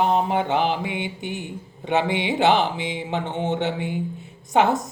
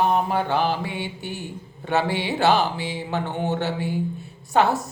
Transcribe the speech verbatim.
రామ రామేతి రమే రామే మనోరమే సహస్ర